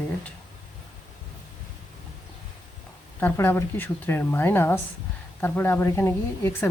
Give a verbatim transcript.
Z, তারপরে আবার কি সূত্রের মাইনাস, তারপরে আবার এখানে কি এক্স